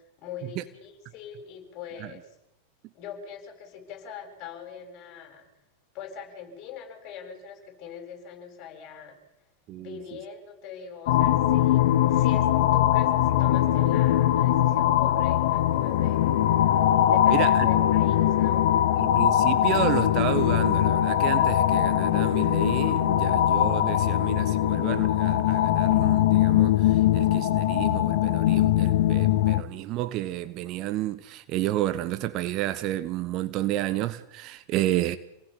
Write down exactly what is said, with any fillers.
muy difícil y pues yo pienso que sí te has adaptado bien a, pues Argentina, ¿no? Que ya mencionas que tienes diez años allá Sí, sí, sí. viviendo, te digo, o sea, sí, sí es, ¿tú crees que sí tomaste la, la decisión correcta, pues, de, de Mira, cambiarte al, de país, ¿no? al principio lo estaba dudando, la verdad que antes de que ganara Milei, ya yo decía, mira, si vuelve a, a ganar, digamos, el kirchnerismo o el peronismo, el pe- peronismo que venían ellos gobernando este país de hace un montón de años, eh, Sí.